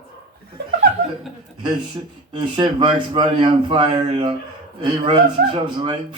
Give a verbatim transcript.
he, he said Bugs Bunny on fire, you know. He runs and shoves the light.